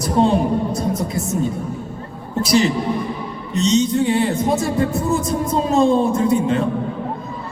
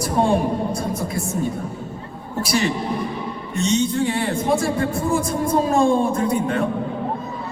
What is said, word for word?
처음 참석했습니다. 혹시 이 중에 서재페 프로 참석러들도 있나요?